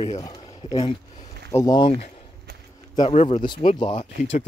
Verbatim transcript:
area. And along that river, this woodlot, he took